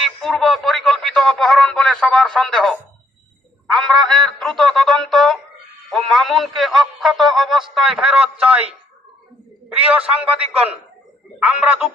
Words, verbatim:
পূর্ব পরিকল্পিত অপহরণ বলে সবার সন্দেহ। আমরা এর দ্রুত তদন্ত ও মামুনকে অক্ষত অবস্থায় ফেরত চাই। প্রিয় সাংবাদিকগণ, আমরা